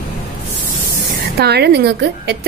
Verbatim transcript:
താഴെ നിങ്ങൾക്ക് എത്ര